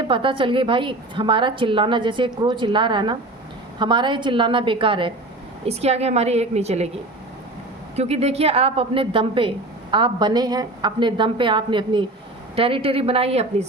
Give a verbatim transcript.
पता चल गई भाई हमारा चिल्लाना, जैसे क्रो चिल्ला रहा है ना, हमारा ये चिल्लाना बेकार है, इसके आगे हमारी एक नहीं चलेगी। क्योंकि देखिए आप अपने दम पे आप बने हैं, अपने दम पे आपने अपनी टेरिटरी बनाई है, अपनी